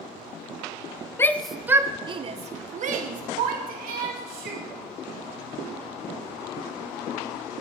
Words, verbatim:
Mister Penis, please point and shoot.